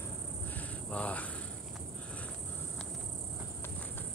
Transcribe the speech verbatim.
와.